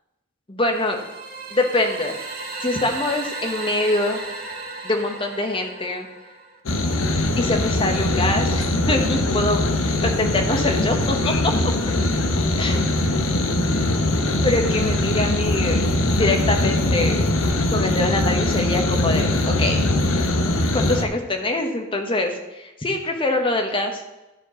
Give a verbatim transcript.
Bueno, depende. Si estamos en medio de un montón de gente y se me sale un gas, puedo pretender no ser yo. Pero que me mire a mí directamente con el dedo en la nariz sería como de, ok, ¿cuántos años tenés? Entonces, sí, prefiero lo del gas.